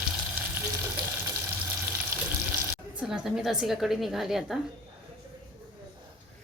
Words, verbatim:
चला आता मी दसिकाकडे निघाले आता.